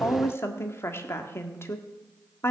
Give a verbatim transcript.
always something fresh about him to